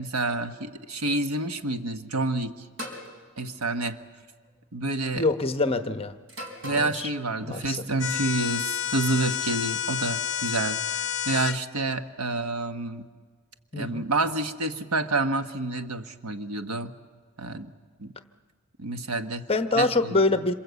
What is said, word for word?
Mesela şey izlemiş miydiniz? John Wick. Efsane. Böyle Yok izlemedim ya. veya Maalesef. şey vardı. Fast Maalesef. and Furious. Hızlı ve Öfkeli. O da güzel. Veya işte em, Hı hı. em, bazı işte süper kahraman filmleri de hoşuma gidiyordu. E, mesela de Ben daha çok Deadpool. böyle bir